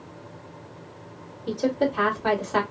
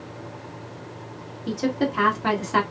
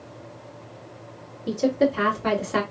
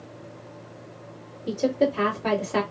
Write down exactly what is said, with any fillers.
He took the path by the second